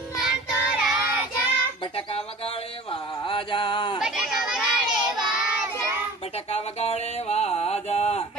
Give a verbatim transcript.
નાતો રાજા બટકા વગાડે વાજા બટકા વગાડે વાજા બટકા વગાડે વાજા